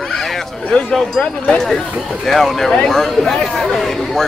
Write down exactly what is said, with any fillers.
It was your brother, listen. That will never work. It can work.